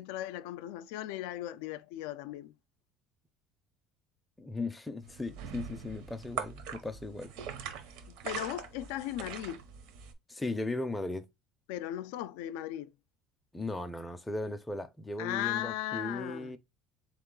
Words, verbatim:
dentro de la conversación era algo divertido también. Sí, sí, sí, sí, me pasa igual, me pasa igual. Pero vos estás en Madrid, Sí, yo vivo en Madrid. pero no sos de Madrid. No, no, no, soy de Venezuela. Llevo viviendo Ah, aquí